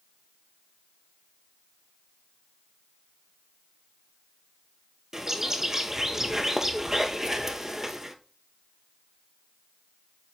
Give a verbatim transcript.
(no speech)